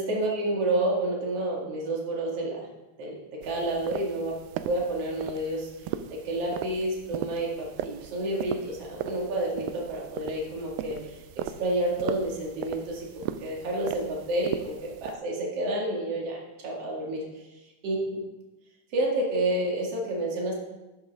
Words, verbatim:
Tengo aquí un buró, bueno, tengo mis dos burós de la de de cada lado y me voy a voy a poner en uno de ellos de que lápiz, pluma y pa y pues un librito, o sea, bueno, un cuadernito para poder ahí como que explayar todos mis sentimientos y como que dejarlos en papel y como que pasa y se quedan y yo ya, chao, a dormir. Y fíjate que eso que mencionas